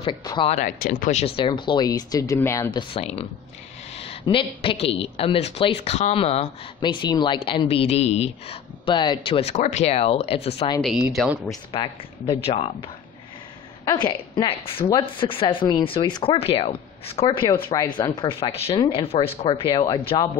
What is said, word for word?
perfect product and pushes their employees to demand the same. Nitpicky, a misplaced comma may seem like N B D, but to a Scorpio, it's a sign that you don't respect the job. Okay, next, what success means to a Scorpio? Scorpio thrives on perfection, and for a Scorpio, a job